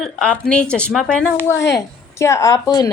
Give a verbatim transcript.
आपने चश्मा पहना हुआ है, क्या आप